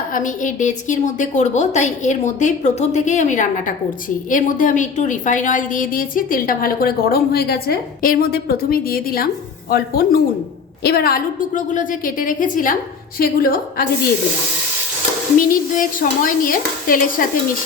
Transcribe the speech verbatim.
আমি এই ডেচকির মধ্যে করব, তাই এর মধ্যে প্রথম থেকেই আমি রান্নাটা করছি। এর মধ্যে আমি একটু রিফাইন অয়েল দিয়ে দিয়েছি, তেলটা ভালো করে গরম হয়ে গেছে। এর মধ্যে প্রথমেই দিয়ে দিলাম অল্প নুন। এবার আলুর টুকরোগুলো যে কেটে রেখেছিলাম সেগুলো আগে দিয়ে দিলাম। মিনিট দুয়েক সময় নিয়ে তেলের সাথে মিশিয়ে